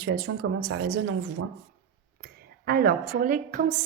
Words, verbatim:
situation, comment ça résonne en vous, hein. Alors, pour les cancers,